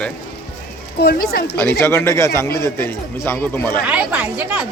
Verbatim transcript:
कोलमी संपली आणि हिच्याकडनं घ्या, चांगली देते ही, मी सांगतो तुम्हाला.